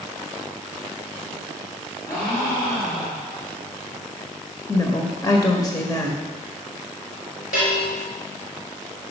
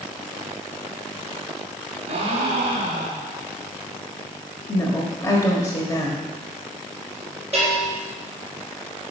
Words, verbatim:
No, I don't say that.